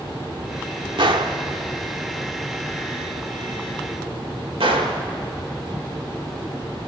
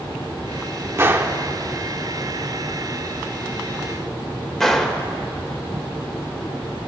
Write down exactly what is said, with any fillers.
(no speech)